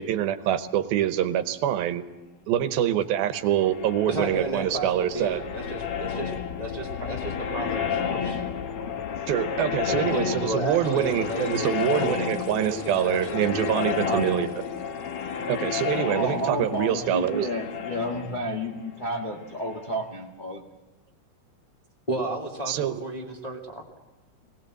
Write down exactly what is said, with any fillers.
internet classical theism, that's fine. Let me tell you what the actual award-winning Aquinas scholar said. That's just, that's just, that's just the problem. Sure. Okay. So anyway, so this award-winning, this award-winning Aquinas scholar named Giovanni Ventimiglia. Okay. So anyway, let me talk about real scholars. Yeah, yeah I'm fine. You, you kind of over talking, Paul. Well, I was talking so, before you even started talking.